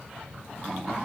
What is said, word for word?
(no speech)